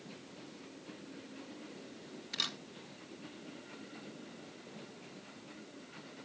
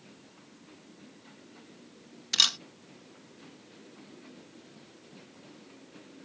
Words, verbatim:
(no speech)